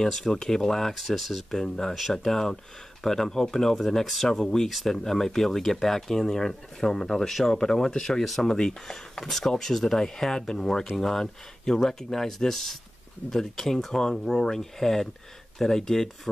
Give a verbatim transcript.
Mansfield cable access has been uh, shut down, but I'm hoping over the next several weeks that I might be able to get back in there and film another show. But I want to show you some of the sculptures that I had been working on. You'll recognize this, the King Kong roaring head that I did for